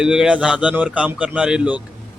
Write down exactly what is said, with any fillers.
वेगवेगळ्या जहाजांवर काम करणारे लोक